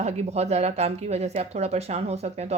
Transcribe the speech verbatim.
कि बहुत ज़्यादा काम की वजह से आप थोड़ा परेशान हो सकते हैं, तो